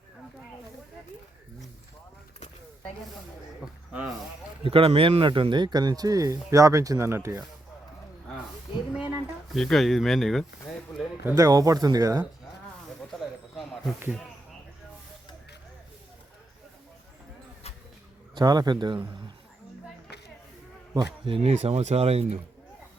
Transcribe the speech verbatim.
ఇక్కడ మెయిన్ ఉన్నట్టుంది, ఇక్కడ నుంచి వ్యాపించింది అన్నట్టు. ఇక ఇది మెయిన్ ఇక పెద్దగా ఓపడుతుంది కదా. ఓకే, చాలా పెద్దగా. ఎన్ని సంవత్సరాలు అయింది.